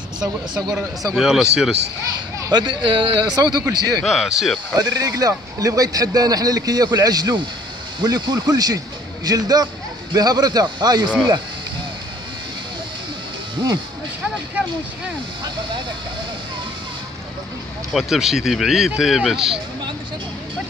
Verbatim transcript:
صور صور صور يلا سير هذا صوتوا كل شيء اه سير. هذا الرجله اللي بغى يتحدانا حنا اللي كياكل عجلود واللي ياكل كل شيء جلده بها برتها. ها هي بسم الله. شحال هاد الكرمو شحال وانت مشيتي بعيد يا باتش.